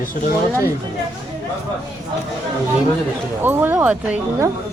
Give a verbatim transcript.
ওগুলো কত এগুলো